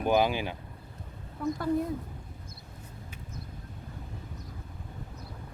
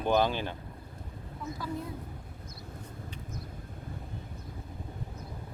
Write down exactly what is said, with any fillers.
Buhangin ah. Pampang yan.